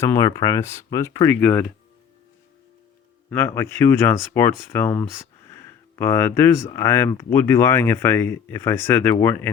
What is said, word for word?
similar premise, but it's pretty good. Not like huge on sports films, but there's I would be lying if I if I said there weren't any